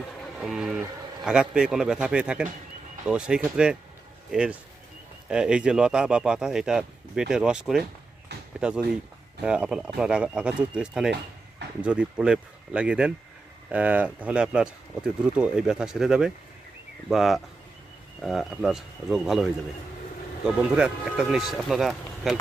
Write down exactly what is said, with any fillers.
আঘাত পেয়ে কোনো ব্যথা পেয়ে থাকেন, তো সেই ক্ষেত্রে এর এই যে লতা বা পাতা এটা বেটে রস করে এটা যদি আপনার আঘাতযুক্ত স্থানে যদি প্রলেপ লাগিয়ে দেন তাহলে আপনার অতি দ্রুত এই ব্যথা সেরে যাবে বা আপনার রোগ ভালো হয়ে যাবে। তো বন্ধুরা একটা জিনিস আপনারা খেয়াল